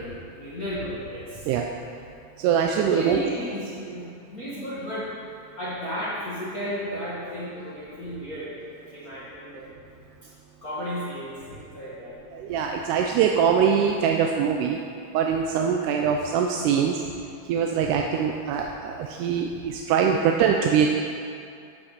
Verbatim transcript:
Yeah. So I should go Really home. feels feels good, but at that physical that thing will make feel weird in my in like comedy scenes, things like that. Yeah, it's actually a comedy kind of movie, but in some kind of some scenes, he was like acting. Uh, uh, he is trying to pretend to be